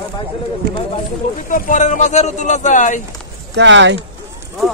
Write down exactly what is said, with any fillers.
পরের মাসে রতুলা যায় তাই